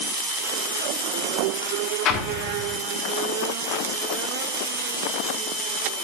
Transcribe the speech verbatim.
(no speech)